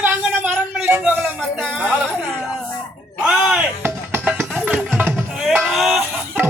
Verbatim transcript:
வாங்க நம்ம அரண்மனைக்கு போகலாம் மச்சான்.